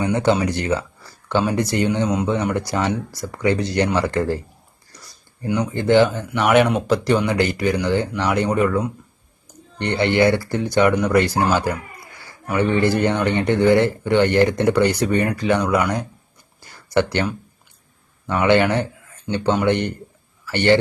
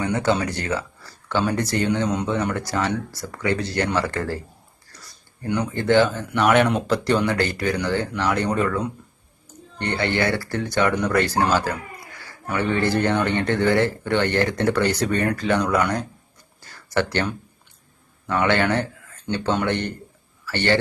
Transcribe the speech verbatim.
എന്ന് കമൻറ്റ് ചെയ്യുക. കമൻറ്റ് ചെയ്യുന്നതിന് മുമ്പ് നമ്മുടെ ചാനൽ സബ്സ്ക്രൈബ് ചെയ്യാൻ മറക്കരുത്. ഇന്നും ഇത് നാളെയാണ് മുപ്പത്തി ഒന്ന് ഡേറ്റ് വരുന്നത്. നാളെയും കൂടി ഉള്ളൂ ഈ അയ്യായിരത്തിൽ ചാടുന്ന പ്രൈസിന് മാത്രം. നമ്മൾ വീഡിയോ ചെയ്യാൻ തുടങ്ങിയിട്ട് ഇതുവരെ ഒരു അയ്യായിരത്തിൻ്റെ പ്രൈസ് വീണിട്ടില്ല എന്നുള്ളതാണ് സത്യം. നാളെയാണ് ഇനിയിപ്പോൾ നമ്മൾ ഈ അയ്യായിരം